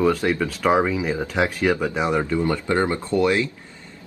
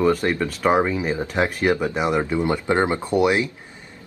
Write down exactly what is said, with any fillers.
They'd been starving, they had ataxia, but now they're doing much better. McCoy